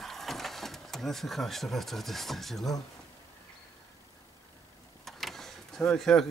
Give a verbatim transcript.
So let's catch the better distance, you know. So I